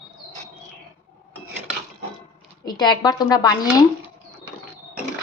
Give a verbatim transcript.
এটা একবার তোমরা বানিয়ে